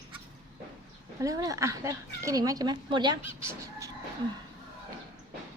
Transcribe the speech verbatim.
เร็วเร็วอ่ะเร็วกินอีกไหมกินไหมหมดยัง